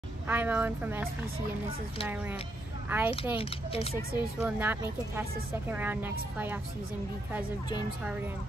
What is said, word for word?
I'm Owen from S B C, and this is my rant. I think the Sixers will not make it past the second round next playoff season because of James Harden.